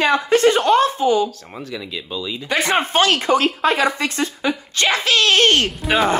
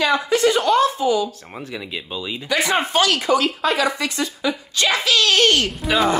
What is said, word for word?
down. This is awful. Someone's gonna get bullied. That's not funny, Cody. I gotta fix this. Uh, Jeffy! Ugh.